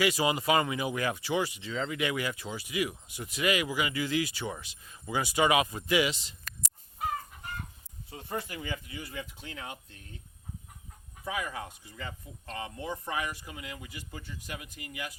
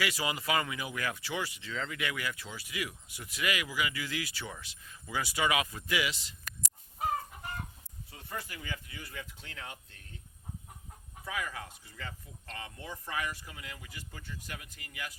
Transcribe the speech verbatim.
Okay, so on the farm we know we have chores to do. Every day we have chores to do. So today we're going to do these chores. We're going to start off with this. So the first thing we have to do is we have to clean out the fryer house because we got uh, more fryers coming in. We just butchered seventeen yesterday.